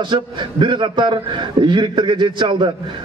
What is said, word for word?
бир катар ийгиликтерге жетише алды.